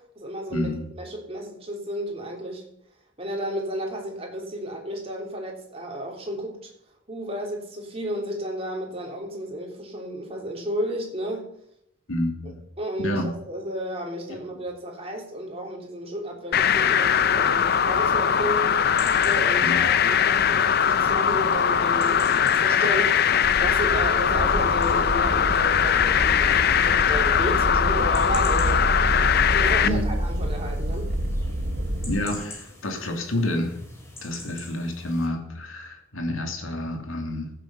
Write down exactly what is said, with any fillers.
Was immer so Mhm. Message Messages sind und eigentlich, wenn er dann mit seiner passiv-aggressiven Art mich dann verletzt, äh, auch schon guckt, huh, war das jetzt zu viel und sich dann da mit seinen Augen zumindest irgendwie schon fast entschuldigt, ne? Mhm. Und Ja. das, also, ja, mich dann immer wieder zerreißt und auch mit diesem Schuldabwehrgefühl Ja. keine Antwort erhalten, ne? Ja, was glaubst du denn? Das wäre vielleicht ja mal ein erster, ähm